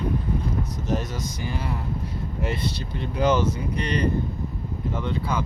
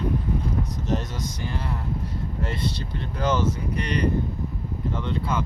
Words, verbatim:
Isso dez assim é, é esse tipo de BOzinho que, que dá dor de cabeça.